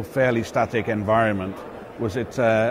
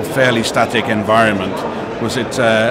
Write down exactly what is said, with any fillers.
fairly static environment. Was it uh,